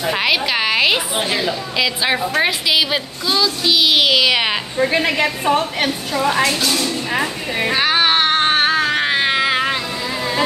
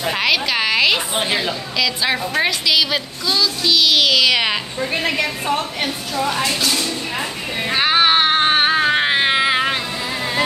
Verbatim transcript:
Hi guys! It's our first day with Cookie! We're gonna get salt and straw ice after. Ah!